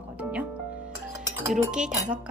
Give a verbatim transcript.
거든요. 이렇게 다섯